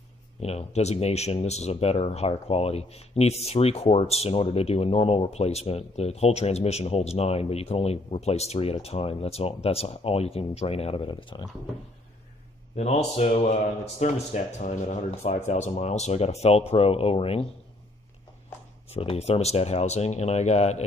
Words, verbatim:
you know, designation. This is a better, higher quality. You need three quarts in order to do a normal replacement. The whole transmission holds nine, but you can only replace three at a time. That's all, that's all you can drain out of it at a time. Then also, uh, it's thermostat time at one hundred five thousand miles, so I got a Felpro O-ring for the thermostat housing, and I got